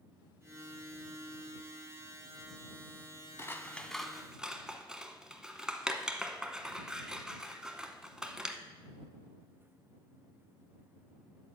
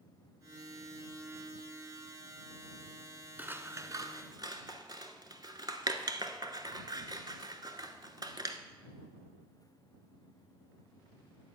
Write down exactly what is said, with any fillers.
(no speech)